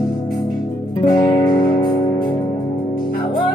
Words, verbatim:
(no speech)